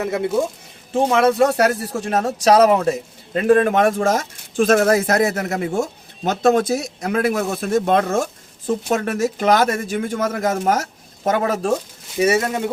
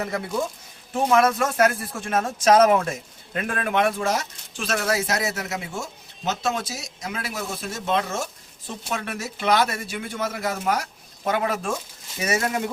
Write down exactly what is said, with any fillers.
కనుక మీకు టూ మోడల్స్లో శారీస్ తీసుకొచ్చున్నాను, చాలా బాగుంటాయి. రెండు రెండు మోడల్స్ కూడా చూసారు కదా. ఈ శారీ అయితే కనుక మీకు మొత్తం వచ్చి ఎంబ్రాయిడింగ్ వర్క్ వస్తుంది, బార్డర్ సూపర్ ఉంటుంది. క్లాత్ అయితే జిమ్మిచ్చు మాత్రం కాదమ్మా, పొరపడొద్దు. ఇదైతే మీకు